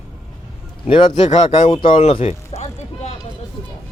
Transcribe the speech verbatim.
નિરાંતથી ખા, કાંઈ ઉતાવળ નથી.